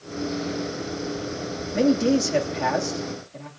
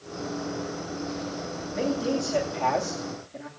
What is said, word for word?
Many days have passed, and I